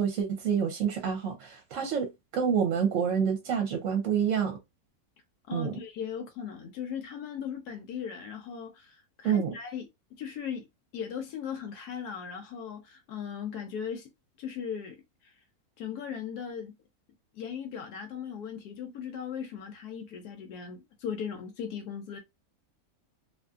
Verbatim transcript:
一些自己有兴趣爱好，它是跟我们国人的价值观不一样。哦，嗯对，也有可能，就是他们都是本地人，然后看起嗯来就是也都性格很开朗，然后嗯，感觉是就是整个人的言语表达都没有问题，就不知道为什么他一直在这边做这种最低工资